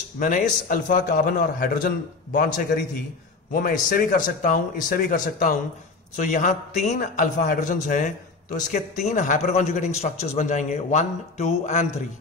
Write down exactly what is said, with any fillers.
मैंने इस alpha carbon और हाइड्रोजन बॉन्ड से करी थी वो मैं इससे भी कर सकता हूं, इससे भी कर सकता हूं। सो यहां तीन अल्फा हाइड्रोजन हैं तो इसके तीन हाइपर कॉन्जुगेटिंग स्ट्रक्चर्स बन जाएंगे, वन टू एंड थ्री।